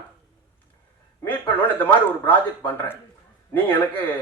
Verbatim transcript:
meet பண்ணோன்னு இந்த மாதிரி ஒரு ப்ராஜெக்ட் பண்ணுறேன், நீங்கள் எனக்கு